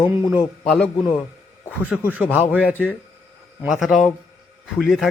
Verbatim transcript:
লোমগুলো পালকগুলো খুশো খুশো ভাব হয়ে আছে, মাথাটাও ফুলিয়ে থাকে।